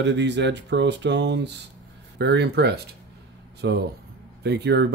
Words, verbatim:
of these Edge Pro stones. Very impressed. So thank you everybody.